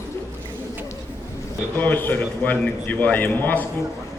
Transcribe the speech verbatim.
Для того, що рятувальник вдіває маску,